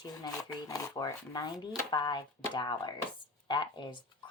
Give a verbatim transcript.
ninety-two, ninety-three, ninety-four, ninety-five dollars. That is